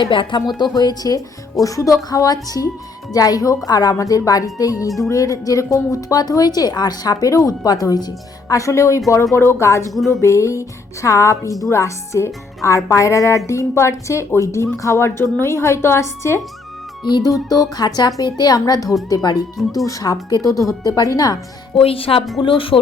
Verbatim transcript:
ব্যথা মতো হয়েছে, ওষুধও খাওয়াচ্ছি। যাই হোক, আর আমাদের বাড়িতে ইঁদুরের যেরকম উৎপাত হয়েছে আর সাপেরও উৎপাত হয়েছে। আসলে ওই বড় বড় গাছগুলো বেয়েই সাপ ইঁদুর আসছে, আর পায়রারা ডিম পাড়ছে, ওই ডিম খাওয়ার জন্যই হয়তো আসছে। ইঁদুর তো খাঁচা পেতে আমরা ধরতে পারি, কিন্তু সাপকে তো ধরতে পারি না। ওই সাপগুলো